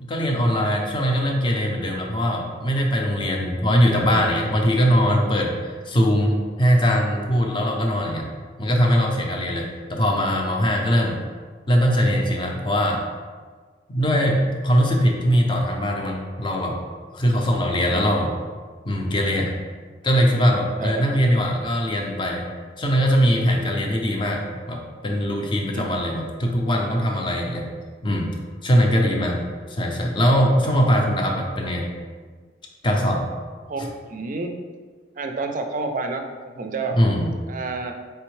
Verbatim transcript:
ก็เรียนออนไลน์ช่วงนั้นก็เริ่มเกเรเหมือนเดิมแล้วเพราะว่าไม่ได้ไปโรงเรียนเพราะว่าอยู่แต่บ้านเนี่ยบางทีก็นอนเปิดซูมให้อาจารย์พูดแล้วเราก็นอนเนี่ยมันก็ทำให้เราเสียการเรียนเลยแต่พอมามห้าก็เริ่มเริ่มตั้งใจเรียนจริงแล้วเพราะว่าด้วยความรู้สึกผิดที่มีต่อทางบ้านมันเราแบบคือเขาส่งเราเรียนแล้วเราอืมเกเรก็เลยคิดว่าแบบเออนั่งเรียนดีกว่าก็เรียนไปช่วงนั้นก็จะมีแผนการเรียนที่ดีมากแบบเป็นรูทีนประจำวันเลยแบบทุกๆวันต้องทำอะไรอย่างเงี้ยอืม ช่วงนั้นก็ดีมากใช่ใช่แล้วช่วงมปลายคุณดาบเป็นไงการสอบผมผมอ่านตอนสอบเข้ามาปลายเนอะผมจะแบบอืมอ่า